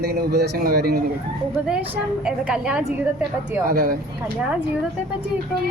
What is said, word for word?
ഉപദേശങ്ങളോ കാര്യങ്ങളോ ഉപദേശം കല്യാണ ജീവിതത്തെ പറ്റിയോ? കല്യാണ ജീവിതത്തെ പറ്റി ഇപ്പം